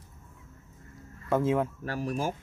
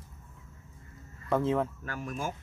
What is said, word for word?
Bao nhiêu anh? năm mươi mốt.